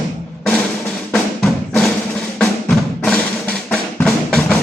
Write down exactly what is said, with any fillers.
(no speech)